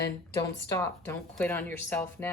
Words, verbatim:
And don't stop. Don't quit on yourself now.